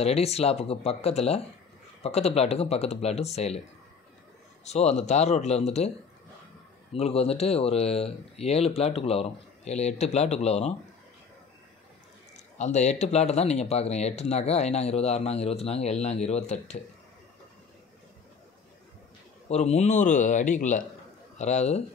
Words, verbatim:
Ready ஸ்லாப்புக்கு பக்கத்தில் பக்கத்து பிளாட்டுக்கும் பக்கத்து பிளாட்டும் சேலு. ஸோ அந்த தார் ரோட்டில் இருந்துட்டு உங்களுக்கு வந்துட்டு ஒரு ஏழு பிளாட்டுக்குள்ளே வரும், ஏழு எட்டு பிளாட்டுக்குள்ளே வரும். அந்த எட்டு பிளாட்டை தான் நீங்கள் பார்க்குறீங்க. எட்டுனாக்கா ஐநாங்க இருபது, ஆறுநாங்க இருபத்தி நான்கு, ஏழுநாங்க இருபத்தெட்டு. ஒரு முந்நூறு அடிக்குள்ளே, அதாவது